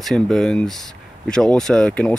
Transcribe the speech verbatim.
Tim Burns, which are also can also